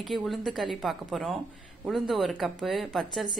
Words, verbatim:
இன்னைக்கு உளுந்து களி பார்க்க போறோம். உளுந்து ஒரு கப்பு, பச்சரிசி